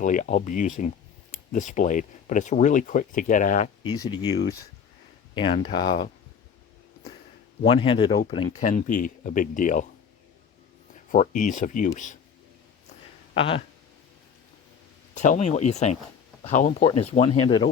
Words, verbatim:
I'll be using this blade, but it's really quick to get at, easy to use, and uh, one-handed opening can be a big deal for ease of use. Uh, tell me what you think. How important is one-handed opening?